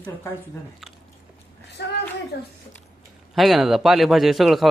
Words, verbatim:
तर काय सुद्धा नाही, सगळं खायचं असतं. आहे का ना, पालेभाज्या सगळं खाव